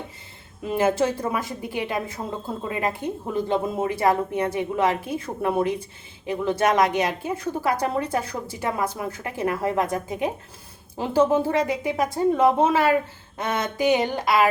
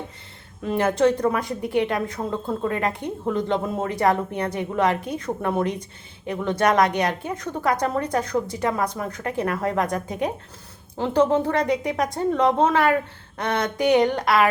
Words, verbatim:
চৈত্র মাসের দিকে এটা আমি সংরক্ষণ করে রাখি। হলুদ, লবণ, মরিচ, আলু, পেঁয়াজ এগুলো আর কি, শুকনো মরিচ এগুলো যা লাগে আর কি, আর শুধু কাঁচামরিচ আর সবজিটা মাছ মাংসটা কেনা হয় বাজার থেকে। তো বন্ধুরা দেখতেই পাচ্ছেন লবণ আর তেল আর